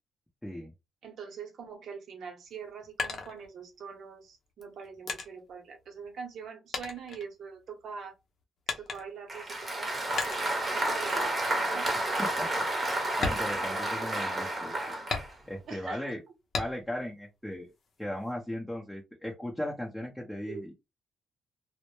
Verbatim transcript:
Sí. Entonces como que al final cierra así como con esos tonos, me parece muy chévere para bailar. Entonces la canción suena y después toca, toca bailarlo y toca Está interesante eso que me dices, sí, sí. Este, vale, vale, Karen, este, quedamos así entonces. Escucha las canciones que te dije